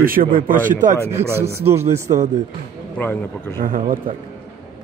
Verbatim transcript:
Еще да, бы прочитать правильно, правильно, с, с нужной стороны. Правильно покажи. Ага, вот так.